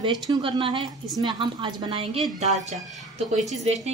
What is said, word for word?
Waste क्यों करना है, इसमें हम आज बनाएंगे दाल चावल। तो कोई चीज़ वेस्ट नहीं